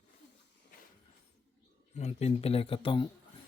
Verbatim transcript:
มันเป็นไปเลยก็ต้อง